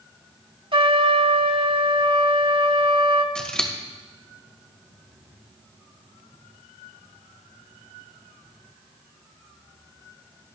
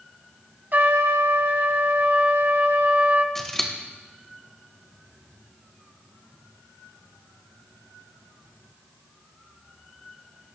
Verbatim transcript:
(no speech)